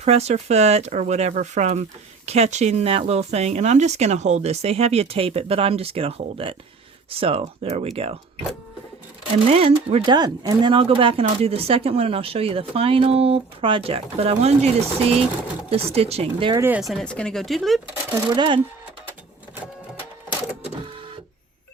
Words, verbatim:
presser foot or whatever from catching that little thing. And I'm just going to hold this. They have you tape it, but I'm just going to hold it. So there we go. And then we're done. And then I'll go back and I'll do the second one and I'll show you the final project. But I wanted you to see the stitching. There it is. And it's going to go doodle-loop because we're done.